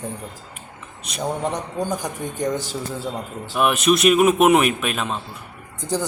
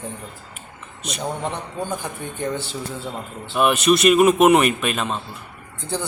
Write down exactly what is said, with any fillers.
त्यांनी करतो. त्यामुळे मला पूर्ण खात्री की यावेळेस शिवसेनेचा महापौर. शिवसेनेकडून कोण होईल पहिला महापौर? तिथे तर